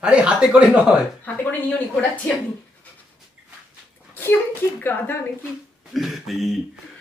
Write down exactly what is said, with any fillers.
আরে হাতে করে নয়, হাতে করে নিও নি, ঘোরাচ্ছি আমি। কি কি গাধা নাকি?